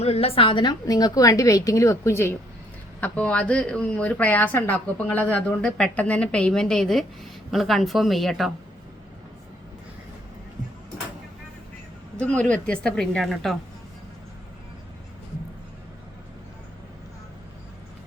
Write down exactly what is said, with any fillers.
ഉള്ള സാധനം നിങ്ങൾക്ക് വേണ്ടി വെയിറ്റിങ്ങിൽ വെക്കുകയും ചെയ്യും. അപ്പോൾ അത് ഒരു പ്രയാസം ഉണ്ടാക്കും. അപ്പോൾ നിങ്ങളത് അതുകൊണ്ട് പെട്ടെന്ന് തന്നെ പേയ്മെൻറ്റ് ചെയ്ത് നിങ്ങൾ കൺഫേം ചെയ്യുക കേട്ടോ. ഇതും ഒരു വ്യത്യസ്ത പ്രിൻ്റാണ് കേട്ടോ.